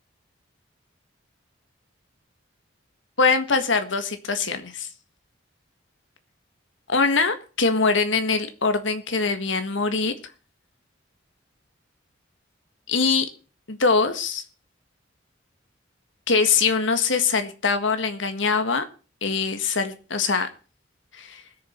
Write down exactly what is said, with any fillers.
Pueden pasar dos situaciones. Una, que mueren en el orden que debían morir. Y dos, que si uno se saltaba o la engañaba, eh, sal- o sea,